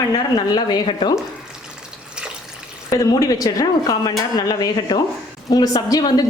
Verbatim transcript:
மணி நேரம் நல்லா வேகட்டும். இது மூடி வச்சிடுறேன். ஒரு கால் மணி நேரம் நல்லா வேகட்டும். உங்களுக்கு சப்ஜி வந்து